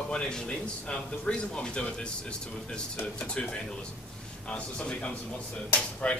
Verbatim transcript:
My name's Lens. Um, the reason why we do it is, is to is to deter vandalism. Uh, so somebody comes and wants to, wants to break